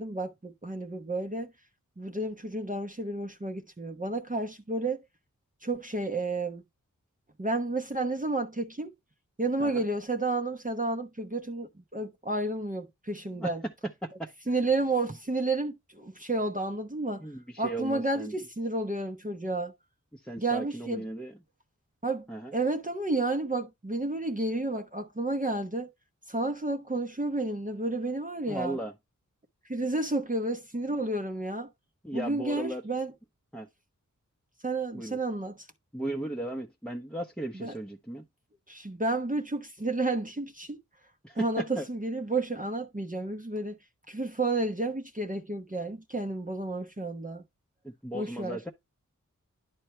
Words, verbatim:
Bak bu, hani bu böyle bu dedim çocuğun davranışı benim hoşuma gitmiyor. Bana karşı böyle çok şey e, ben mesela ne zaman tekim yanıma Aha. geliyor Seda Hanım Seda Hanım götüm e, ayrılmıyor peşimden. Sinirlerim or sinirlerim şey oldu anladın mı? Bir şey Aklıma olmaz geldikçe sen sinir oluyorum çocuğa. sen sakin Gelmiş ol yine de. ha, Aha. evet ama yani bak beni böyle geriyor bak aklıma geldi. Salak salak konuşuyor benimle böyle beni var ya Valla krize sokuyor ve sinir oluyorum ya. ya Bugün bu gelmiş aralar ben ha, sen sen buyur. anlat. Buyur buyur devam et. Ben rastgele bir şey Ben, söyleyecektim ya. ben böyle çok sinirlendiğim için anlatasım geliyor. Boş anlatmayacağım. Yoksa böyle küfür falan edeceğim. Hiç gerek yok yani. Hiç kendimi bozamam şu anda. Boş Bozma ver. zaten.